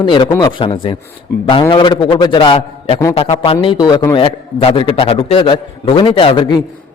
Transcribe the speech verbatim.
এরকম অপশন আছে। বাংলা বাড়ি প্রকল্পে যারা এখনো টাকা পাননি, তো এখনো এক যাদেরকে টাকা ঢুকতে যায় ঢোকেনি তাদেরকে